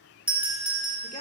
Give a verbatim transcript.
(no speech)